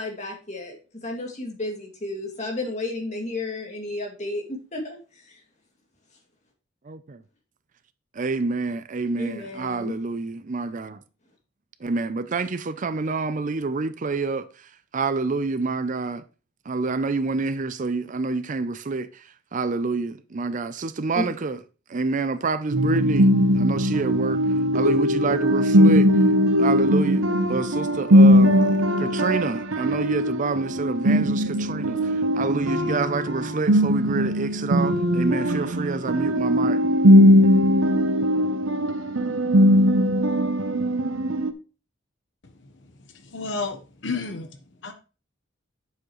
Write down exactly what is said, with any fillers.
back yet because I know she's busy too, so I've been waiting to hear any update. Okay. Amen. Amen. Amen. Hallelujah. My God. Amen. But thank you for coming on. I'm gonna leave the replay up. Hallelujah. My God. Hallelujah. I know you went in here, so you, I know you can't reflect. Hallelujah. My God. Sister Monica. Amen. Or Prophetess Brittany. I know she at work. Hallelujah. Would you like to reflect? Hallelujah. Uh, Sister uh, Katrina. I know you at the bottom. They said Evangelist Katrina. Hallelujah. You guys like to reflect before we get ready to exit off? Amen. Feel free as I mute my mic. Well,